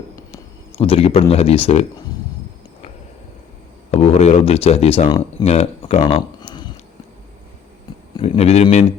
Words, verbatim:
ഉദ്ധരിക്കപ്പെടുന്ന ഹദീസ് അബൂ ഹുറൈറ ഉദ്ധരിച്ച ഹദീസാണ്. ഇങ്ങനെ കാണാം, നബി തിരുമേനി